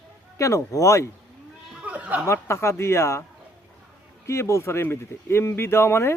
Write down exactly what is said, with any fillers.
কেন হয়? আমার টাকা দিয়া কি বলছো এমবি দিতে? এমবি দেওয়া মানে